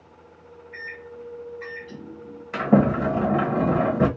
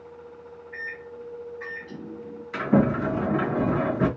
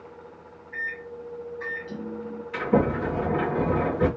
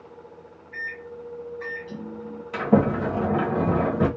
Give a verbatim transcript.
(no speech)